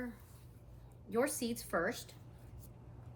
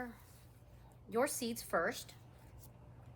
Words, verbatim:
your seeds first.